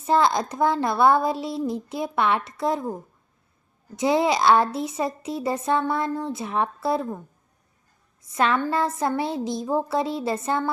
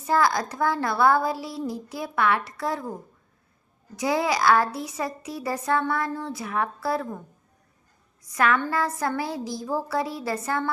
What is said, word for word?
અથવા નવાવલી નિત્ય પાઠ કરવું, જય આદિશક્તિ દશામાનું જાપ કરવું, સામના સમયે દીવો કરી દશામા